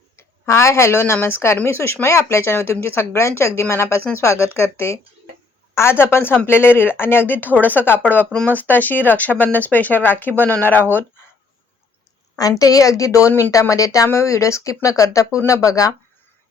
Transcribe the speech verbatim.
हाय, hello, नमस्कार. मी सुषमा आहे. आपल्या चॅनलवर तुमचे सगळ्यांचे अगदी मनापासून स्वागत करते. आज आपण संपलेले रील आणि अगदी थोडंसं कापड वापरून मस्त अशी रक्षाबंधन स्पेशल राखी बनवणार आहोत आणि तेही अगदी दोन मिनिटांमध्ये. त्यामुळे व्हिडिओ स्किप न करता पूर्ण बघा.